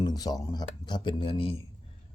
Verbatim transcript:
หนึ่งสองนะครับถ้าเป็นเนื้อนี้